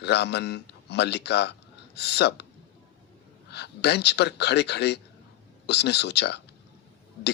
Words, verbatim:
रामन, मल्लिका, सब। बेंच पर खड़े खड़े उसने सोचा,